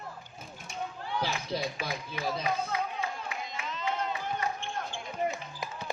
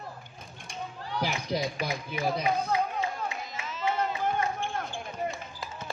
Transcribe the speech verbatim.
Basket bagi Ernest.